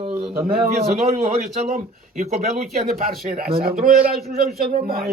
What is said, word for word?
Візною горі селом і кобилу тягне перший раз, а другий раз вже все нормально.